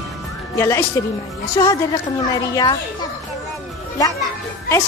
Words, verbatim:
يلا اشتري ماريا. شو هذا الرقم يا ماريا؟ لا ايش